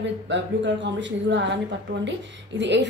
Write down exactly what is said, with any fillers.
With blue colour combination. ఇది కూడా ఆరాని పట్టు అండి. ఇది ఎయిట్